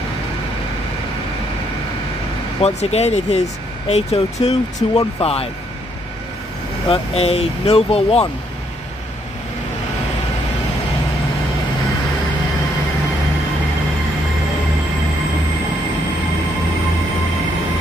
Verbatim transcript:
Once again, it is eight oh two, two one five. Uh, a Nova one.